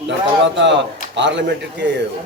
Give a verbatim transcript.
దాని తర్వాత పార్లమెంట్కి